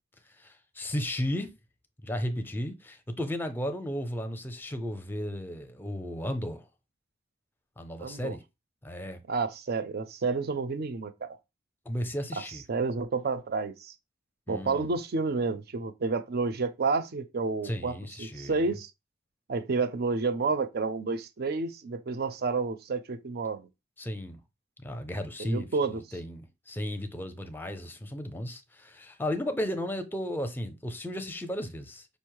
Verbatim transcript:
Assisti, já repeti. Eu tô vendo agora o novo lá. Não sei se você chegou a ver o Andor, a nova Andor. série. É, Ah, sério, as séries eu não vi nenhuma, cara. comecei a As assistir. séries eu tô pra trás. Bom, eu falo Hum, dos filmes mesmo. Tipo, teve a trilogia clássica, que é o sim, quatro, cinco, assisti. seis. Aí teve a trilogia nova, que era um, dois, três. E depois lançaram o sete, oito e nove. Sim. A Guerra do Você viu Sith, todos? tem. Sim, vi todas, bom demais. Os filmes são muito bons. Ali não pra perder, não, né? Eu tô, assim, os filmes já assisti várias vezes.